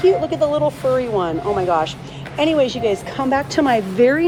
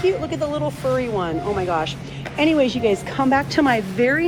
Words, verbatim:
cute. Look at the little furry one. Oh my gosh. Anyways, you guys, come back to my very